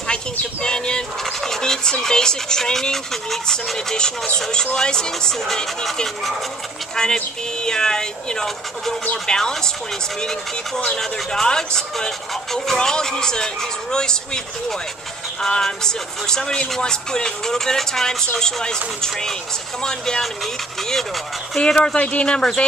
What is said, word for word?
hiking companion. He needs some basic training. He needs some additional socializing so that he can kind of be, uh, you know, a little more balanced when he's meeting people and other dogs. But overall, he's a he's a really sweet boy. Um, so for somebody who wants to put in a little bit of time socializing and training, so come on down and meet Theodore. Theodore's I D number is eight.